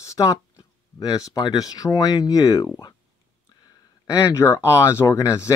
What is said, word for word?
stop this by destroying you and your Oz organization.